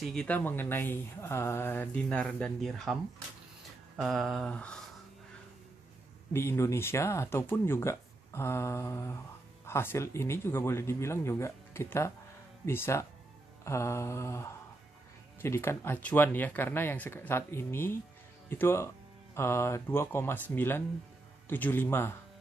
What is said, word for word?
kita mengenai uh, dinar dan dirham uh, di Indonesia, ataupun juga uh, hasil ini juga boleh dibilang juga kita bisa uh, jadikan acuan ya, karena yang saat ini itu uh, dua koma sembilan tujuh lima